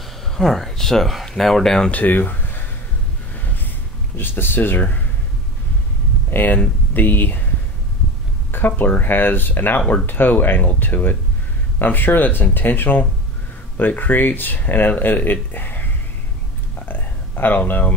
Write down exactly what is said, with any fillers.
Alright, so now we're down to just the scissor, and the coupler has an outward toe angle to it. I'm sure that's intentional, but it creates, and it, it I don't know,